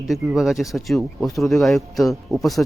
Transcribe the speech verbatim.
उद्योग विभागाचे सचिव, वस्त्रोद्योग आयुक्त, उपसचिव